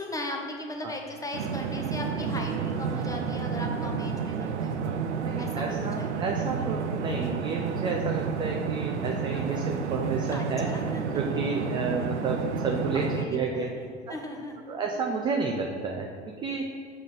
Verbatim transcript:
सुना है आपने कि मतलब हाँ। एक्सरसाइज करने से आपकी हाइट कम हो जाती है अगर आप कम एज में बनते नहीं, हैं, ऐसा ऐसा कुछ है? ऐसा तो नहीं, ये मुझे ऐसा लगता है कि ऐसा ही मिस इन्फॉर्मेशन है, अच्छा। जो कि अ, मतलब सर्कुलेट किया गया है। तो ऐसा मुझे नहीं लगता है, क्योंकि